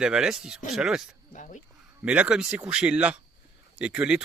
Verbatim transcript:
Dave à l'est, il se couche à l'ouest. Bah oui. Mais là, comme il s'est couché là, et que l'étoile